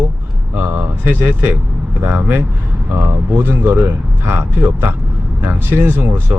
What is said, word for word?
어, 세제 혜택, 그 다음에 어, 모든 거를 다 필요 없다, 그냥 칠 인승으로서